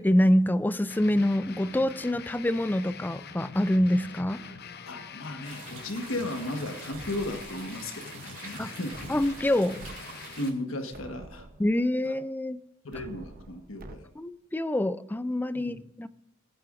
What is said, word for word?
で、何かおすすめのご当地の食べ物とかはあるんですか？あ、まあね、栃木県はまずはかんぴょうだと言いますけれども、あ、かんぴょう。昔からへえ。取れるのがかんぴょうで。かんぴょう、あんまりな